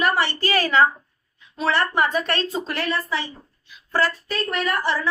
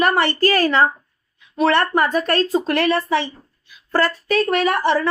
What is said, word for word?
तुला माहिती आहे ना, मुळात माझं काही चुकलेलंच नाही. प्रत्येक वेळेला अर्णव